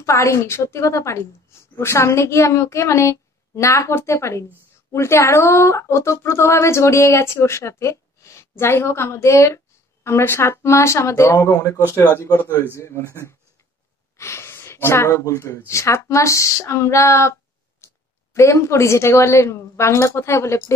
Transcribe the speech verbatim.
পারিনি, সত্যি কথা পারিনি। ওর সামনে গিয়ে আমি ওকে মানে না করতে পারিনি, উল্টে আরো ওতপ্রোত ভাবে জড়িয়ে গেছি ওর সাথে। যাই হোক, আমাদের আমরা সাত মাস আমাদের অনেক কষ্টে রাজি করতে হয়েছে, মানে সাত মাস আমরা প্রেম করি, যেটাকে বলে বাংলা কথায় বলে